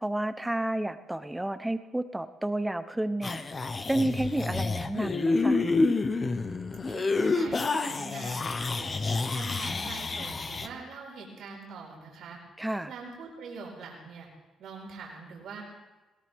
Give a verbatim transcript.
เพราะว่าถ้าอยากต่อยอดให้พูดตอบโต้ยาวขึ้นเนี่ย จะมีเทคนิคอะไรแนะนำไหมคะ? ใครเอ่ยหรือว่าเล่าเหตุการณ์ต่อนะคะ ค่ะ หลังพูดประโยคหลักเนี่ย ลองถามหรือว่า